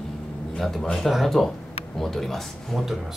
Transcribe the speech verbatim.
になってもらえたらなと思っております。思っております。